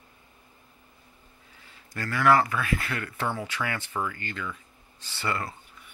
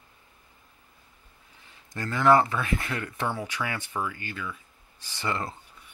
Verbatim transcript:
And they're not very good at thermal transfer either. So